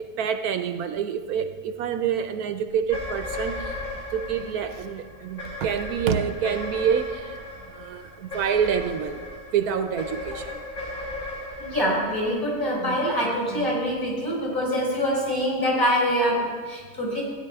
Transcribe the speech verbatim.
pet animal. If, if an, an educated person to kid la- can be a, can be a uh, wild animal without education. Yeah, very good, uh, Payal. I totally agree with you because as you are saying that I am totally